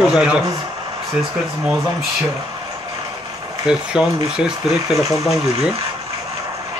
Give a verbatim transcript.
Yalnız ses kalitesi muazzam bir şey. Evet, şu an bu ses direkt telefondan geliyor.